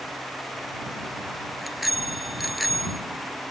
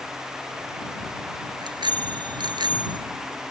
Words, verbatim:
(no speech)